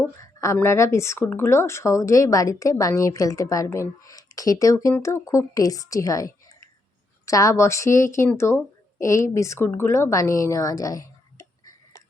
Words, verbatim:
আপনারা বিস্কুটগুলো সহজেই বাড়িতে বানিয়ে ফেলতে পারবেন। খেতেও কিন্তু খুব টেস্টি হয়। চা বসিয়েই কিন্তু এই বিস্কুটগুলো বানিয়ে নেওয়া যায়।